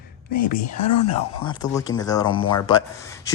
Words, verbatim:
Maybe, I don't know. I'll have to look into that a little more, but she